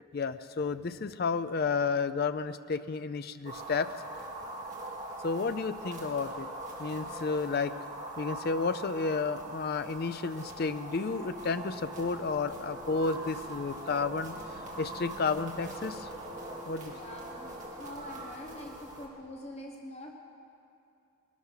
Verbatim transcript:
Yeah, so this is how uh, government is taking initial steps. So what do you think about it? Means uh, like we can say what's the uh, uh, initial instinct? Do you tend to support or oppose this uh, carbon strict carbon taxes? What do you, However, like the proposal is not